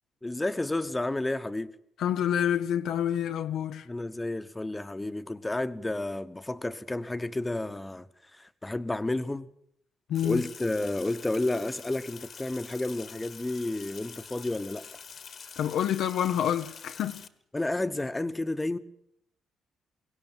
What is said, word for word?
ازيك يا زوز؟ عامل ايه يا حبيبي؟ الحمد لله يا ويجز، انت عامل ايه الاخبار؟ انا زي الفل يا حبيبي. كنت قاعد آه، بفكر في كام حاجة كده، آه، بحب اعملهم. مم. قلت آه، قلت اقول لها اسألك انت بتعمل حاجة من الحاجات دي وانت فاضي ولا لا؟ طب قول لي، طب وانا هقول لك. وانا قاعد زهقان كده دايما